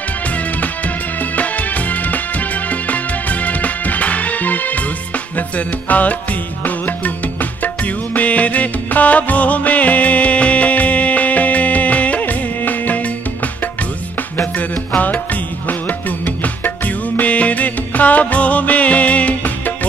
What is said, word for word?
नजर आती हो तुम क्यों मेरे ख्वाबों में, रोज नजर आती हो तुम क्यों मेरे ख्वाबों में।